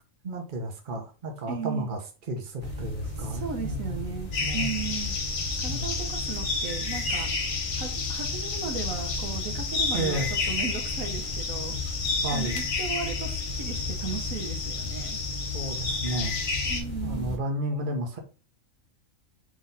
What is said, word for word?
なんて言いますか、なんか頭がええ、すっきりするというか、そうですよね。うね、ん。体を動かすのってなんかは始めるまではこう出かけるまではちょっとええ、面倒くさいですけど、あの一はい、回終わるとすっきりして楽しいですよね。そうですね。うあの、ん。ランニングでもさ、